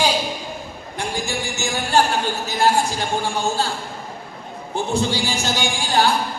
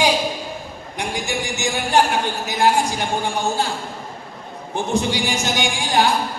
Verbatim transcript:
Nang leader-leaderan lang, kami kailangan sila po na mauna. Bubusugin ng sarili nila,